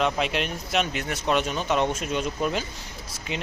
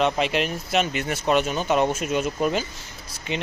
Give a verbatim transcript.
যারা পাইকারি নিতে চান বিজনেস করার জন্য তারা অবশ্যই যোগাযোগ করবেন স্ক্রিনে